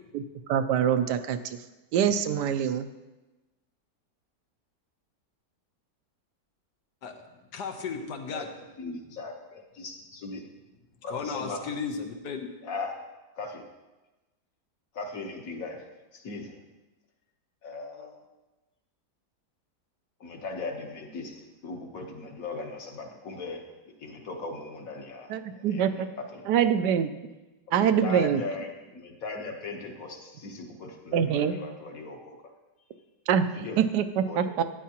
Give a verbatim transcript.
kukaa kwa Roho Mtakatifu. Yes, mwalimu. Kafiri pagani. Kaona wasikiliza, nipende. Ah, kafiri. Kafiri ni mpingaji. Sikiliza. Uh, umetaja Adventist. Huku kwetu tunajua gani Sabato. Kumbe imetoka huko ndani ya Advent. Advent. Umetaja Pentecost. Sisi huku kwetu tunajua watu waliokoka. Ah.